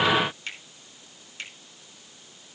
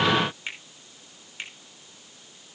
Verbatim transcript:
(no speech)